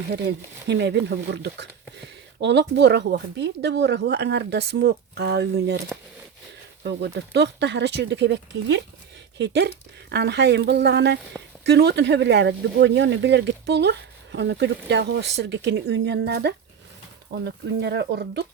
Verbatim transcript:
Herin himebin hubgurduk. Olak bora huwa bir de bora huwa angardas mok kayuner. Hubgurduk. Dokta harışırdı kebek gelir. Heter an hayın bullağına gün otun höbüləbet. Bugün onu bilir git bolu. Onu külükdə hoşsırgı kini ünyanladı. Onu ünlere orduk.